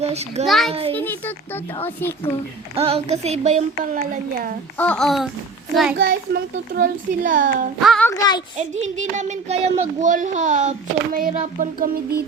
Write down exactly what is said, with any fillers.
Gosh, guys. Guys, pinito totoo ko. Oo, kasi iba yung pangalan niya. Oo. So guys, guys mang-tutroll sila. Oo, guys. And hindi namin kaya mag-wall hop. So, mahirapan kami dito.